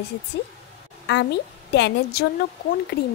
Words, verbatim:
এসেছি আমি ট্যানের জন্য কোন ক্রিম